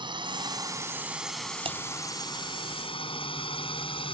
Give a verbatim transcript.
(no speech)